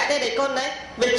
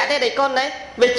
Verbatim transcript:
thế đây con đấy về